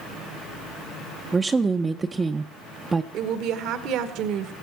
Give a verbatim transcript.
Richelieu made the king, but it will be a happy afternoon